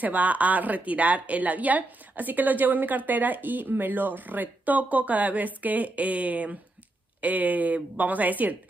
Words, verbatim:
se va a retirar el labial. Así que lo llevo en mi cartera y me lo retoco cada vez que, eh, eh, vamos a decir,